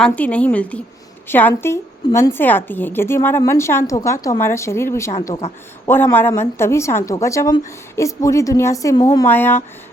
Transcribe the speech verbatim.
शांति नहीं मिलती। शांति मन से आती है। यदि हमारा मन शांत होगा तो हमारा शरीर भी शांत होगा, और हमारा मन तभी शांत होगा जब हम इस पूरी दुनिया से मोह माया